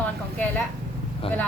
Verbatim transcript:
นอนของแกแล้วเวลา